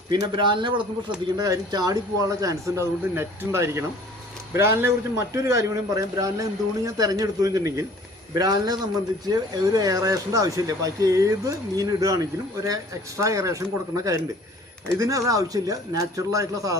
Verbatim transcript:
പിന്നെ ബ്രാൻഡിനെ വളർത്തുമ്പോൾ ശ്രദ്ധിക്കേണ്ട കാര്യം ചാടി പോകാനുള്ള ചാൻസ് ഉണ്ട്, അതുകൊണ്ട് നെറ്റ് ഉണ്ടായിരിക്കണം. ബ്രാൻഡിനെ കുറിച്ച് മറ്റൊരു കാര്യം കൂടിയും പറയാം. ബ്രാൻഡിനെ എന്തുകൊണ്ട് ഞാൻ തിരഞ്ഞെടുത്തു വെച്ചിട്ടുണ്ടെങ്കിൽ ബ്രാൻഡിനെ സംബന്ധിച്ച് ഒരു എയറേഷൻ്റെ ആവശ്യമില്ല. ബാക്കി ഏത് മീൻ ഇടുകയാണെങ്കിലും ഒരു എക്സ്ട്രാ എയറേഷൻ കൊടുക്കുന്ന കാര്യമുണ്ട്. ഇതിന് അത് ആവശ്യമില്ല. നാച്ചുറലായിട്ടുള്ള സാധനം